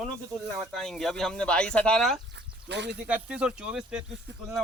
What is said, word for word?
दोनों की तुलना बताएंगे। अभी हमने बाईस अठारह चौबीस इकतीस और चौबीस तैंतीस की तुलना